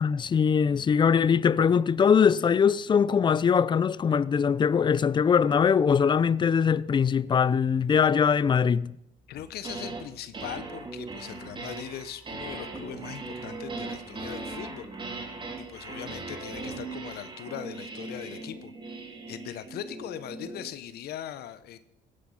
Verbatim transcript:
Así es, sí, Gabriel, y te pregunto, ¿y todos los estadios son como así bacanos como el de Santiago, el Santiago Bernabéu, o solamente ese es el principal de allá de Madrid? Creo que ese es el principal porque pues el Real Madrid es uno de los clubes más importantes de la historia del fútbol y pues obviamente tiene que estar como a la altura de la historia del equipo. El del Atlético de Madrid le seguiría eh,